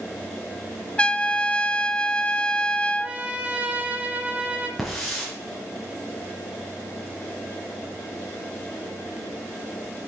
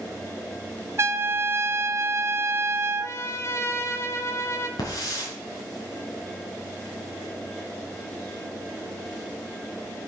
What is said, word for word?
(no speech)